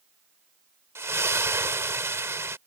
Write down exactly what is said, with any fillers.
(no speech)